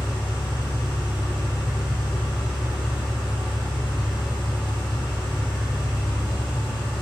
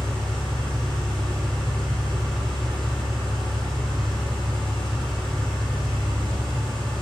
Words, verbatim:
(no speech)